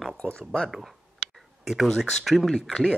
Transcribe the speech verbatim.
Na Okoth bado, it was extremely clear